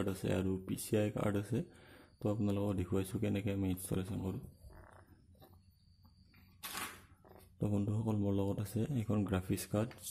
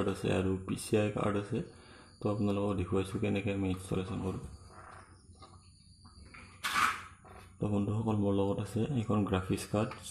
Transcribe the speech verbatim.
আছে আৰু PCI card আছে তো আপোনালোকক দেখুৱাইছো কেনেকৈ আমি ইনষ্টলেশ্যন কৰোঁ তো বন্ধুসকল মোৰ লগত আছে এখন গ্ৰাফিক্স কাৰ্ড